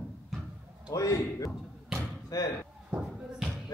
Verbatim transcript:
어이, 셋.